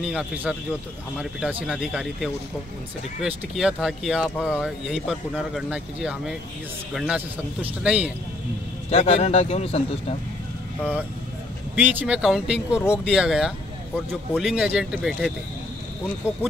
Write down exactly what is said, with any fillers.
Officer जो हमारे पीठासीन अधिकारी थे उनको उनसे रिक्वेस्ट किया था कि आप यहीं पर पुनर्गणना कीजिए, हमें इस गणना से संतुष्ट नहीं है। क्या कारण था, क्यों नहीं संतुष्ट है? बीच में काउंटिंग को रोक दिया गया और जो पोलिंग एजेंट बैठे थे उनको कुछ